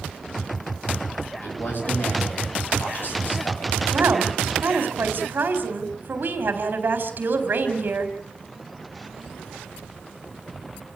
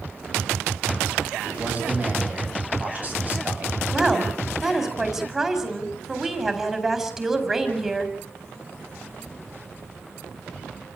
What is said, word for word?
was demanded officer style. Well, that is quite surprising, for we have had a vast deal of rain here.